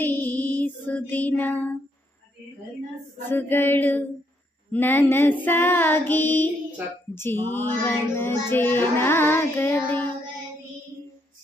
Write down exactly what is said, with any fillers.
ಸುದಿನ ಕನಸುಗಳು ನನಸಾಗಿ ಜೀವನ ಜೇನಾಗಲಿ